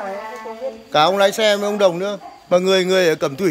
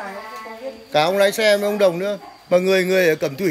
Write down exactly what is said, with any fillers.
Cả ông lái xe với ông Đồng nữa. Mà người người ở Cẩm Thủy